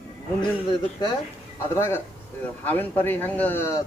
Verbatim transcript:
ಮುಂದಿನ ಇದಕ್ಕೆ ಅದ್ರಾಗ ಹಾವಿನ ಪರಿ ಹೆಂಗೆ